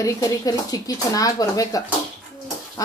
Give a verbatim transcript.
ಕರಿ ಕರಿ ಕರಿ ಚಿಕ್ಕಿ ಚೆನ್ನಾಗಿ ಬರ್ಬೇಕು.